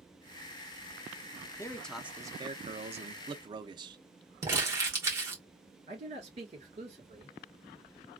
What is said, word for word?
Harry tossed his fair curls and looked roguish. I do not speak exclusively.